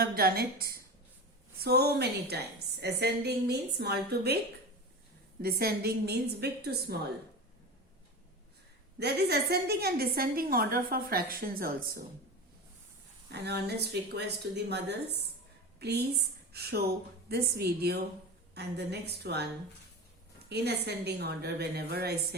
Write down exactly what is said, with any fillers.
I have done it so many times. Ascending means small to big. Descending means big to small. There is ascending and descending order for fractions also. An honest request to the mothers, please show this video and the next one in ascending order whenever I say